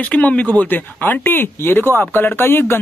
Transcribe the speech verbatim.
इसकी मम्मी को बोलते हैं, आंटी ये देखो आपका लड़का ये